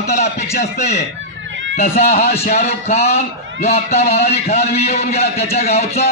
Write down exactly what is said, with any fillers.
त्याला अपेक्षा असते तसा हा शाहरुख खान जो आता बालाजी खरालवी येऊन गेला त्याच्या गावचा